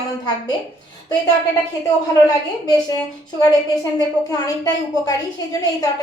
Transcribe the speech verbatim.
কেমন থাকবে। তো এই তরকারিটা খেতেও ভালো লাগে, বেশ সুগারের পেশেন্টদের পক্ষে অনেকটাই উপকারী, সেই জন্য এই তরকারি